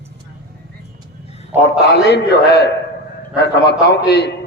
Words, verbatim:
और तालीम जो है, मैं समझता हूं कि